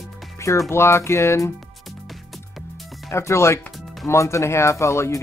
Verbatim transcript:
pure block in. After like a month and a half, I'll let you